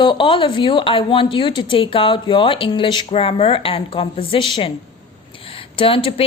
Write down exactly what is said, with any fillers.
So all of you, I want you to take out your English grammar and composition. Turn to page